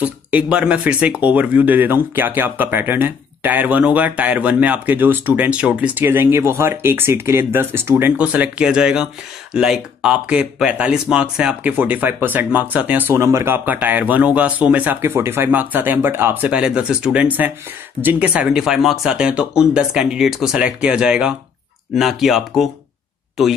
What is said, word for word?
तो एक बार मैं फिर से एक ओवरव्यू दे देता हूं क्या क्या आपका पैटर्न है। टायर वन होगा, टायर वन में आपके जो स्टूडेंट शॉर्टलिस्ट किए जाएंगे वो हर एक सीट के लिए दस स्टूडेंट को सिलेक्ट किया जाएगा। लाइक आपके पैंतालीस मार्क्स हैं, आपके पैंतालीस परसेंट मार्क्स आते हैं, सौ नंबर का आपका टायर वन होगा, सौ में से आपके पैंतालीस मार्क्स आते हैं, बट आपसे पहले दस स्टूडेंट्स हैं जिनके पचहत्तर मार्क्स आते हैं, तो उन दस कैंडिडेट्स को सिलेक्ट किया जाएगा, ना कि आपको।